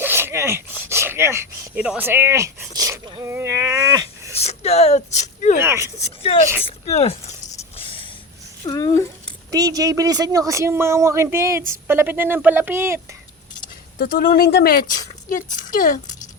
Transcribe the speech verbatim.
Ito kasi. Mm, P J, bilisan nyo kasi yung mga walking deads. Palapit na ng palapit. Tutulong rin kami.